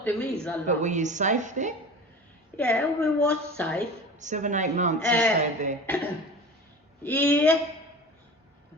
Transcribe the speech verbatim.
But were you safe there? Yeah, we was safe. Seven, eight months uh, you stayed there. Yeah.